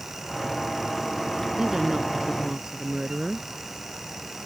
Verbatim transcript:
These are not the footmarks of a murderer.